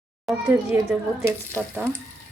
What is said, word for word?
মধ্যে দিয়ে দেবো তেজপাতা,